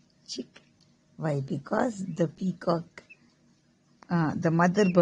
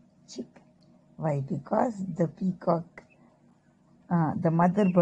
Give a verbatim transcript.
chick. Why? Because the peacock, uh, the mother bird